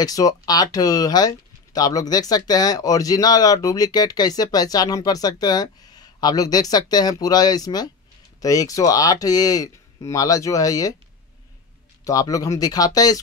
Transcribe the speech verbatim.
एक सौ आठ है। तो आप लोग देख सकते हैं ओरिजिनल और डुप्लीकेट कैसे पहचान हम कर सकते हैं, आप लोग देख सकते हैं पूरा इसमें। तो एक सौ आठ ये माला जो है ये, तो आप लोग हम दिखाते हैं